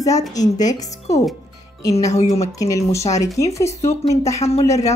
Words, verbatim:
ذات إندكس كوب. إنه يمكن المشاركين في السوق من تحمل الربح